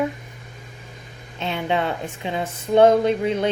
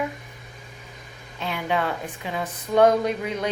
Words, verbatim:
and uh, it's going to slowly release